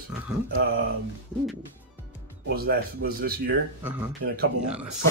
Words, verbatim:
Uh-huh. Um, was that was this year? Uh-huh. In a couple Giannis.